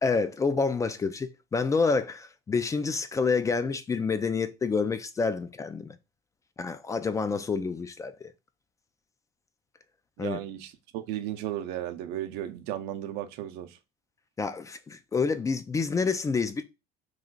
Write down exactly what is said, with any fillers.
Evet, o bambaşka bir şey. Ben de olarak beşinci skalaya gelmiş bir medeniyette görmek isterdim kendimi. Yani acaba nasıl oluyor bu işler diye. Hani Yani işte çok ilginç olurdu herhalde. Böyle canlandırmak çok zor. ya öyle biz biz neresindeyiz?